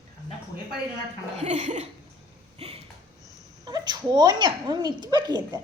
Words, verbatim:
ঠান্ডা খুঁড়ে পারি না ঠান্ডা ছোঁয়া আমি মিথ্যে পাঠিয়ে দেয়